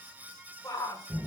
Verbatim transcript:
Fuck!